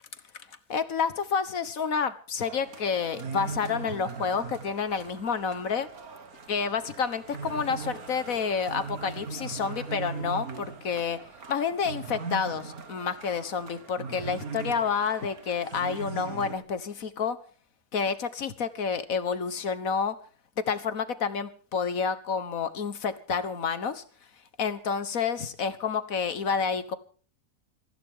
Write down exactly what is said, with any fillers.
The Last of Us es una serie que basaron en los juegos que tienen el mismo nombre, que básicamente es como una suerte de apocalipsis zombie, pero no, porque más bien de infectados más que de zombies, porque la historia va de que hay un hongo en específico que de hecho existe, que evolucionó de tal forma que también podía como infectar humanos. Entonces es como que iba de ahí